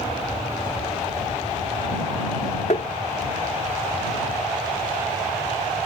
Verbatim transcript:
(no speech)